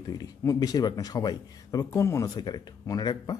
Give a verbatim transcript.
তৈরি, বেশিরভাগ না সবাই। তবে কোন মনোসাইকারেট মনে রাখবা,